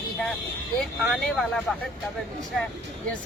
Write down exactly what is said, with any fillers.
सकती है। ये आने वाला भारत का भविष्य है।